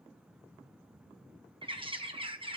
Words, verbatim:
(no speech)